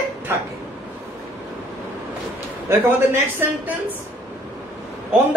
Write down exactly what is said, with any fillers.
থাকে। দেখো আমাদের নেক্সট সেন্টেন্স, অন